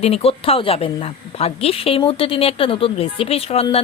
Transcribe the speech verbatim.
তিনি কোথাও যাবেন না। ভাগ্যিস সেই মুহূর্তে তিনি একটা নতুন রেসিপির সন্ধান